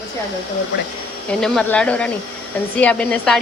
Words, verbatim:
પછી આગળ ખબર પડે એને અમારા લાડોરાની અને સિયાબેનને સાડી